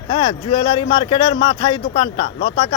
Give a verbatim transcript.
হ্যাঁ, জুয়েলারি মার্কেটের মাথায় দোকানটা লতা